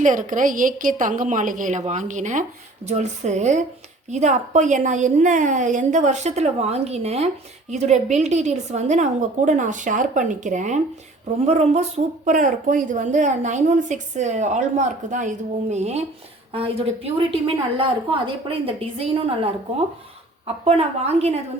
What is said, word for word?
இருக்கிற ஏகே தங்க மாளிகையில் வாங்கின ஜுவல்ஸு. இது அப்போ நான் என்ன எந்த வருஷத்தில் வாங்கினேன், இதோடைய பில் டீட்டெயில்ஸ் வந்து நான் உங்கள் கூட நான் ஷேர் பண்ணிக்கிறேன். ரொம்ப ரொம்ப சூப்பராக இருக்கும். இது வந்து நைன் ஒன் சிக்ஸ் ஆல்மார்க்கு தான் இதுவுமே. இதோடைய பியூரிட்டியுமே நல்லா இருக்கும். அதே போல் இந்த டிசைனும் நல்லாயிருக்கும். அப்போ நான் வாங்கினது வந்து